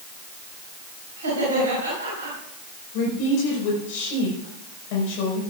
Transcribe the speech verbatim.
Repeated with sheep and children.